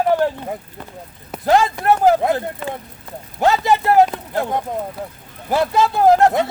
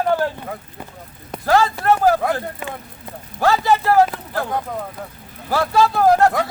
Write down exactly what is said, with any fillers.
Zazi na mwa. Wacha chawa. Wacha chawa. Wakapa wana.